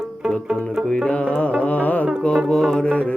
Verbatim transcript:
যতন কইরা কবরের